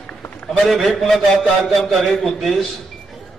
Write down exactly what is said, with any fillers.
हमारे भेंट मुलाकात कार्यक्रम का एक उद्देश्य